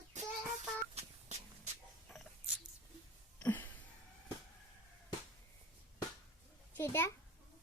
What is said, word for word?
Sudah?